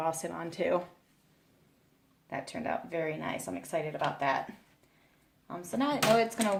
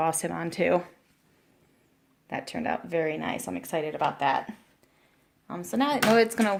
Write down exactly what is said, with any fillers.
embossing on too. That turned out very nice. I'm excited about that. Um, so now I know it's gonna